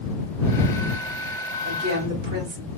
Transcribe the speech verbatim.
Again, the Prince